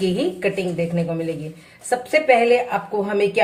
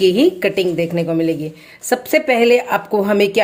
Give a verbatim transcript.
ये ही कटिंग देखने को मिलेगी। सबसे पहले आपको हमें क्या